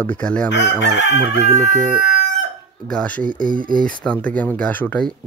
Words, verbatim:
বিকালে আমি আমার মুরগিগুলোকে ঘাস এই এই স্থান থেকে আমি ঘাস উঠাই।